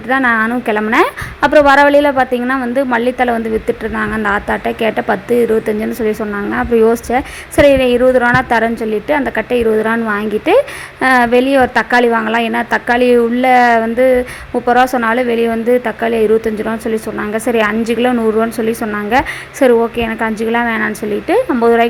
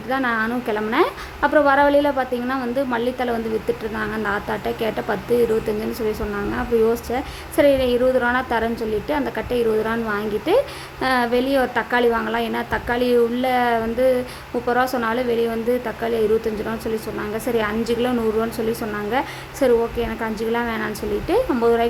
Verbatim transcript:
தான் நானும் கிளம்புனேன். அப்புறம் வர வழியில் பார்த்திங்கன்னா வந்து மல்லித்தலை வந்து விற்றுட்ருந்தாங்க. அந்த ஆத்தாட்ட கேட்ட பத்து இருபத்தஞ்சுன்னு சொல்லி சொன்னாங்க. அப்புறம் யோசித்தேன், சரி இருபது ரூபானா தரேன்னு சொல்லிவிட்டு அந்த கட்டை இருபது ரூபான்னு வாங்கிட்டு வெளியே ஒரு தக்காளி வாங்கலாம். ஏன்னா தக்காளி உள்ளே வந்து முப்பது ரூபா சொன்னாலும் வெளியே வந்து தக்காளி இருபத்தஞ்சி ரூபான்னு சொல்லி சொன்னாங்க. சரி அஞ்சு கிலோ நூறுரூவான்னு சொல்லி சொன்னாங்க. சரி ஓகே எனக்கு அஞ்சு கிலோ வேணான்னு சொல்லிவிட்டு ஐம்பது ரூபாய்க்கு